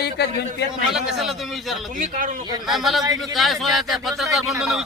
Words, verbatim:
एकच घेऊन पेट नाही. मला कशाला तुम्ही विचारलं? तुम्ही काढू नका. मला तुम्ही काय सोया त्या पत्रकार बंधूंना